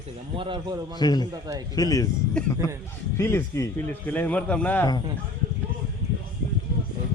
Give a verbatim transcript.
মরার পর মানে চিন্তা থাকে ফিলিস ফিলিস কি ফিলিস কইলে মরতাম না